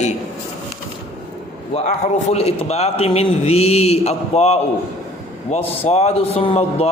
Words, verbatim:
وأحرف الإطباق من ذي الضاء والصاد ثم الضاء